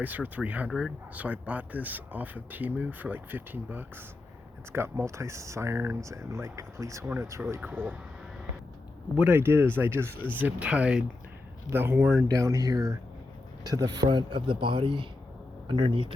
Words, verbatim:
for three hundred, so I bought this off of Temu for like fifteen bucks. It's got multi-sirens and like a police horn. It's really cool. What I did is I just zip tied the horn down here to the front of the body underneath